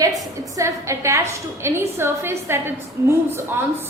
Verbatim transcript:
gets itself attached to any surface that it moves on.